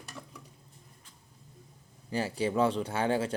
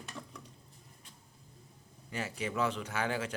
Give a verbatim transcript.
เนี่ยเก็บรอบสุดท้ายแล้วก็จะ